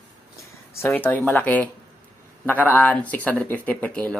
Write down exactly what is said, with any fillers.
So ito yung malaki. Nakaraan, six hundred fifty per kilo.